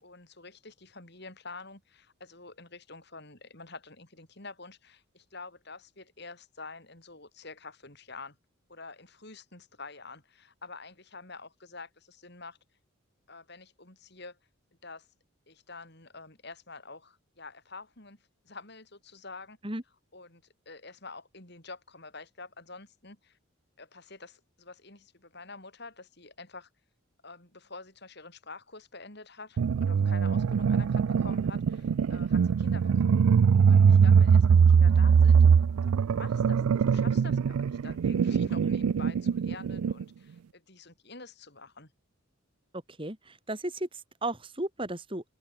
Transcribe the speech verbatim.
Und so richtig die Familienplanung, also in Richtung von, äh, man hat dann irgendwie den Kinderwunsch, ich glaube, das wird erst sein in so circa fünf Jahren oder in frühestens drei Jahren. Aber eigentlich haben wir auch gesagt, dass es Sinn macht, äh, wenn ich umziehe, dass ich dann, ähm, erst auch, ja, Erfahrungen f sammle sozusagen Mhm. und, äh, erst auch in den Job komme, weil ich glaube, ansonsten, äh, passiert das so was Ähnliches wie bei meiner Mutter, dass sie einfach, ähm, bevor sie zum Beispiel ihren Sprachkurs beendet hat und auch keine Ausbildung anerkannt bekommen hat, äh, hat sie Kinder bekommen. Und ich glaube, wenn erst die Kinder da sind, du machst das nicht, du schaffst das gar nicht, dann irgendwie noch nebenbei zu lernen und, äh, dies und jenes zu machen. Okay. Das ist jetzt auch super, dass du